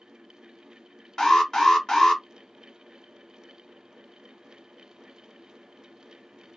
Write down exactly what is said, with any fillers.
(no speech)